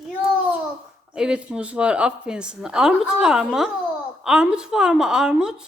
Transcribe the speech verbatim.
Yok. Evet muz var. Aferin sana. Armut var mı? Yok. Armut var mı? Armut?